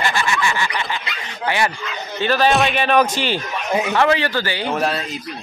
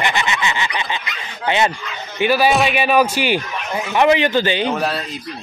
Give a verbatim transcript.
Ayan. Dito tayo kay Ken Oxy. How are you today? Wala nang ipin.